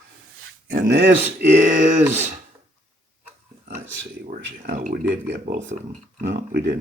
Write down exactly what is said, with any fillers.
And this is, let's see, where's it? Oh, we did get both of them. No, we didn't.